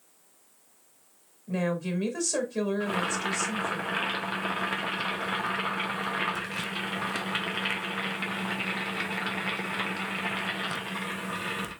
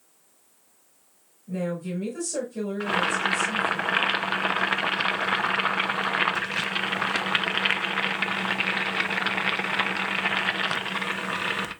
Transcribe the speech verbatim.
Now give me the circular and let's do something.